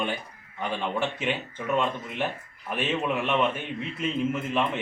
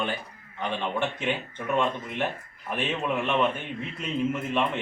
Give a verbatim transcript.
அதை நான் உடைக்கிறேன். சொல்கிற வார்த்தை புரியல. அதே போல் நல்ல வார்த்தைகள் வீட்லேயும் நிம்மதி இல்லாமல்